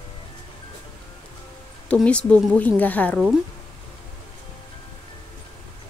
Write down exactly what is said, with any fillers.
Tumis bumbu hingga harum.